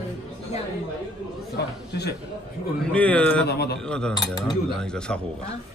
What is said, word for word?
아,谢谢。你妈妈的，我等下，那个啥货吧。